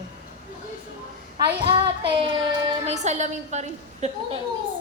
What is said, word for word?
Hi ate! May salamin pa rin. Oo!